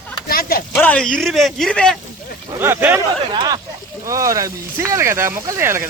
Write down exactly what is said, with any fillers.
ఇరవై ఇరవై చేయాలి కదా మొక్కలు చేయాలి కదా